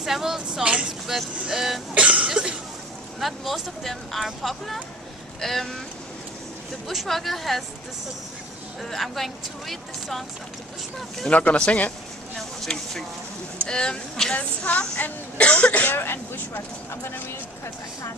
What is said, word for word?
Several songs, but uh, just not most of them are popular. Um, the Bushwalker has this. Uh, I'm going to read the songs of the Bushwalker. You're not going to sing it? No. Sing, sing. Um, there's Tom and No Fear and Bushwalker. I'm going to read it because I can't.